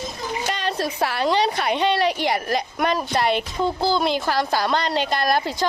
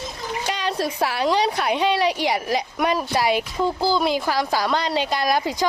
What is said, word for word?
การศึกษาเงื่อนไขให้ละเอียดและมั่นใจผู้กู้มีความสามารถในการรับผิดชอบ